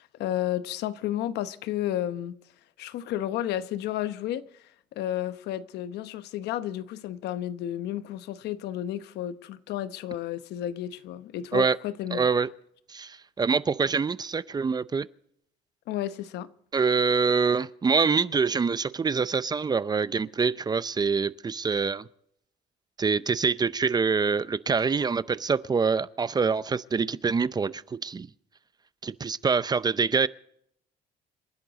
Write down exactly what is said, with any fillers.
Heu, tout simplement parce que, hem, je trouve que le rôle est assez dur à jouer. Heu, faut être, heu, bien sur ses gardes et du coup, ça me permet de mieux me concentrer étant donné qu'il faut tout le temps être sur, heu, ses aguets, tu vois? Et toi, Ouais, pourquoi tu aimes ouais, ouais. Heu, moi, pourquoi j'aime Myth, c'est ça que tu veux me poser? Ouais, c'est ça. Heu, moi, Myth, j'aime surtout les assassins, leur euh, gameplay, tu vois, c'est plus... Euh, t'es- t'essayes de tuer le, le carry, on appelle ça, pour, euh, en, fa- en face de l'équipe ennemie pour, du coup, qu'ils qu'ils puissent pas faire de dégâts.